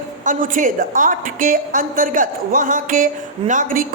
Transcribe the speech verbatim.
अनुच्छेद आठ के अंतर्गत वहाँ के नागरिक